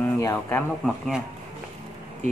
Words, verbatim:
vào cá móc mực nha.